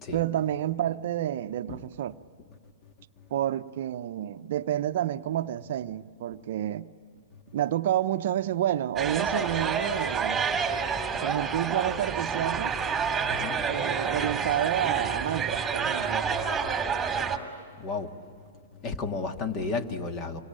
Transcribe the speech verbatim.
pero Sí, también en parte de- del profesor, porque depende también cómo te enseñen, porque me ha tocado muchas veces, bueno, hoy enseñé, por ejemplo, un plano cartesiano orientado a, a mantas. wow. Es como bastante didáctico la